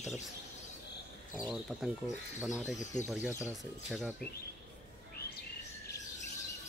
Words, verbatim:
तरफ से और पतंग को बना रहे कितनी बढ़िया तरह से जगह पे।